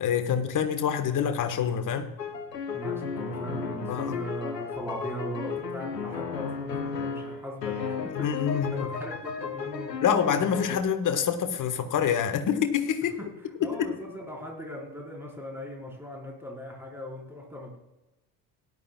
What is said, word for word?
آه، كانت بتلاقي مية واحد يدلك على شغل، فاهم. انا عايز اقول فعلا الناس اه. اطفال عاديه والوقت بتاع المحاسبه اصلا مش هيحاسبك. م- م. لما تحتاج تطلب لا، منه. وبعدين ما فيش حد بيبدأ ستارت اب في في القرية يعني. اه بس مثلا لو حد كان بادئ مثلا اي مشروع على النت ولا اي حاجه وانت رحت